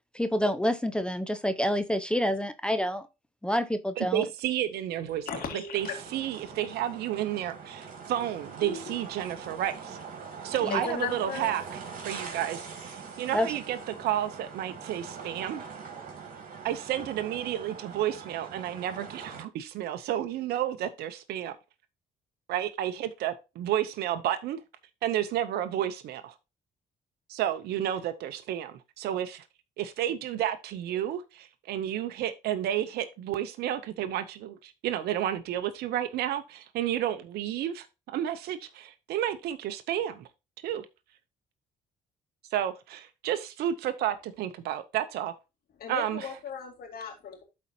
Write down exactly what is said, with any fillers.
people don't listen to them. Just like Ellie said, she doesn't. I don't. A lot of people don't. But they see it in their voice. Like they see, if they have you in their phone, they see Jennifer Rice. So I have a little hack for you guys. You know how you get the calls that might say spam? I send it immediately to voicemail, and I never get a voicemail. So you know that they're spam, right? I hit the voicemail button, and there's never a voicemail. So you know that they're spam. So if if they do that to you, and you hit and they hit voicemail because they want you to, you know, they don't want to deal with you right now, and you don't leave a message, they might think you're spam too. So just food for thought to think about. That's all. And you have um, to walk around for that. For